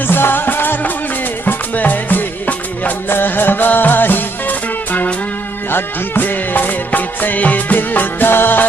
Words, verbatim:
jar हुणे मेरे अल्लाह वाही लाडी देर किते दिलदार